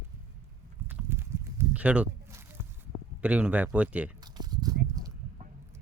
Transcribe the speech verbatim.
ખેડૂત પ્રવીણભાઈ પોતે